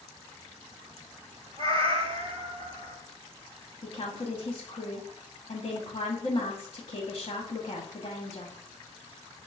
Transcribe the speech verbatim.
He comforted his crew and then climbed the mast to keep a sharp lookout for danger.